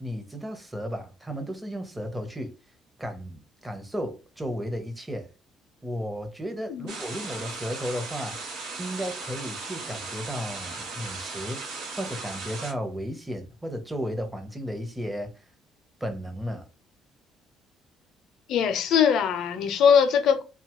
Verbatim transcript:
你知道蛇吧？它们都是用舌头去感感受周围的一切。我觉得如果用我的舌头的话，应该可以去感觉到美食，或者感觉到危险，或者周围的环境的一些本能呢。也是啦，你说的这个